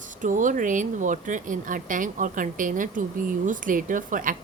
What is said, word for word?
Store rainwater in a tank or container to be used later for activities